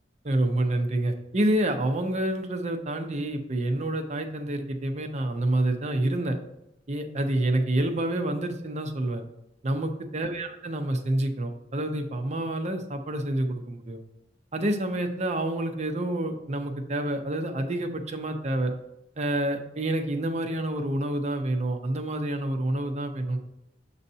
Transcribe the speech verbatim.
ரொம்ப நன்றிங்க. இது அவங்கன்றத தாண்டி இப்ப என்னோட தாய் தந்தையர்கிட்டயுமே நான் அந்த மாதிரி தான் இருந்தேன். எ அது எனக்கு இயல்பாவே வந்துருச்சுன்னு தான் சொல்லுவேன். நமக்கு தேவையானத நம்ம செஞ்சுக்கணும். அதாவது இப்ப அம்மாவால சாப்பாடு செஞ்சு குடுக்க முடியும். அதே சமயத்துல அவங்களுக்கு ஏதோ நமக்கு தேவ. அதாவது அதிகபட்சமா தேவ. அ எனக்கு இந்த மாரியான ஒரு உணவு தான் வேணும். அந்த மாதிரியான ஒரு உணவு தான் வேணும்.